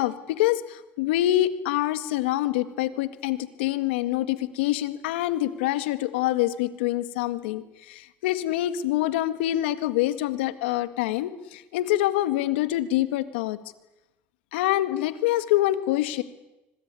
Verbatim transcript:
Because we are surrounded by quick entertainment, notifications, and the pressure to always be doing something, which makes boredom feel like a waste of that uh, time instead of a window to deeper thoughts. And let me ask you one question.